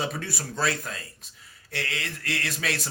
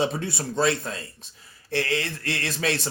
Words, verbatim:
produce some great things. It, it, it's made some